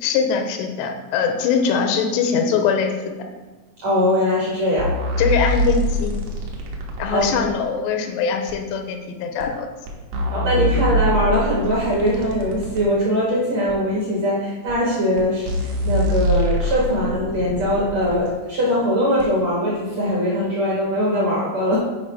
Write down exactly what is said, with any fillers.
是的，是的，呃，其实主要是之前做过类似的，哦，原来是这样。就是按电梯，然后上哦，楼为什么要先坐电梯再转楼梯？哦，那你看来玩了很多海龟汤游戏。我除了之前我们一起在大学是那个社团联交呃社团活动的时候玩过几次海龟汤之外，都没有再玩过了。